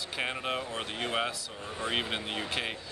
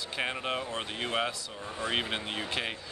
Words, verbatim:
Canada or the U S or, or even in the U K.